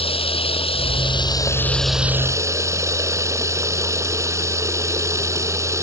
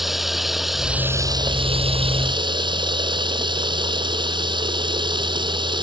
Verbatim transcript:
(no speech)